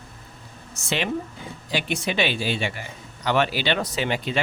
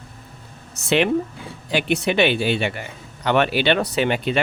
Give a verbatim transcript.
same একই সেটা এই এই জায়গায়, আবার এটারও সেম একই জায়গায়